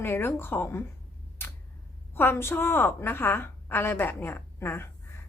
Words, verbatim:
ในเรื่องของความชอบนะคะอะไรแบบเนี้ยนะ